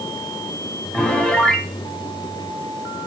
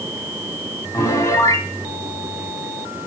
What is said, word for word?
(no speech)